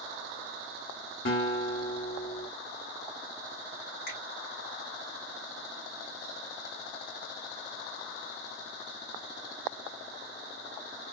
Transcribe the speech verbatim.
(no speech)